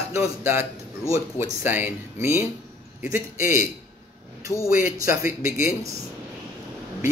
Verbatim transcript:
What does that road code sign mean? Is it A, two-way traffic begins?